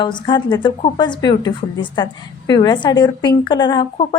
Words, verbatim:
Blouse घातले तर खूपच ब्युटिफुल दिसतात. पिवळ्या साडीवर पिंक कलर हा खूपच